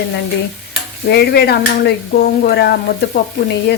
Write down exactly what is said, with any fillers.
ఏందండి వేడివేడి అన్నంలో గోంగూర ముద్దపప్పు నెయ్యి